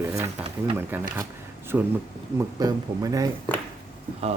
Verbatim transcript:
หรืออะไรต่างๆที่ไม่เหมือนกันนะครับส่วนหมึกหมึกเติมผมไม่ได้